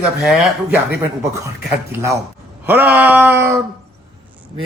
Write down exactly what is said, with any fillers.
จะแพ้ทุกอย่างที่เป็นอุปกรณ์การกินเหล้าฮัลโหล